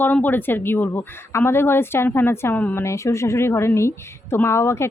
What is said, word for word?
গরম পড়েছে আর কি বলবো। আমাদের ঘরে স্ট্যান্ড ফ্যান আছে, আমার মানে শ্বশুর শাশুড়ির ঘরে নেই। তো মা বাবাকে